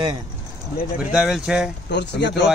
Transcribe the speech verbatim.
વૃદ્ધાવેલ છે.